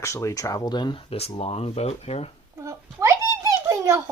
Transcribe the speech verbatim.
actually traveled in, this long boat here. Well, why did they bring a